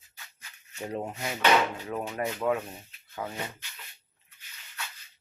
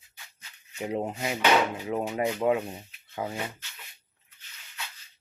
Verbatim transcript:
จะลงให้ลงได้บ่หรือไงคราวนี้